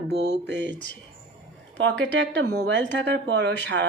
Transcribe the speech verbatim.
বউ পেয়েছে। পকেটে একটা মোবাইল থাকার পরও সারা